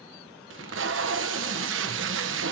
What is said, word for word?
(no speech)